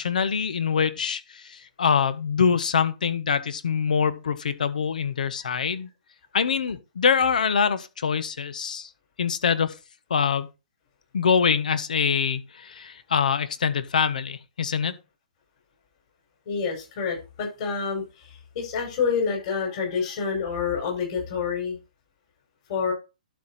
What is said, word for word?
rationally, in which uh, do something that is more profitable in their side. I mean, there are a lot of choices instead of uh, going as a uh, extended family, isn't it? Yes, correct. But um, it's actually like a tradition or obligatory for